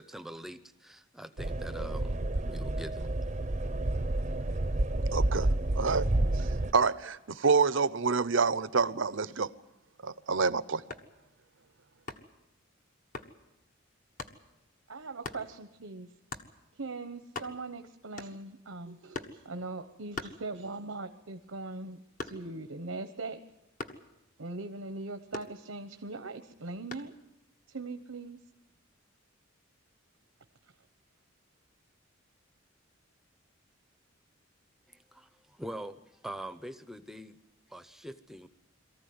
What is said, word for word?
September late, I think that um, we will get them. Okay. All right. All right. The floor is open. Whatever y'all want to talk about, let's go. Uh, I'll land my plane. I have a question, please. Can someone explain? Um, I know you said Walmart is going to the NASDAQ and leaving the New York Stock Exchange. Can y'all explain that to me, please? Well, um, basically, they are shifting